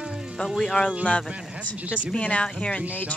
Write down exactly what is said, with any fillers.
but we are loving it. Just being out here in nature.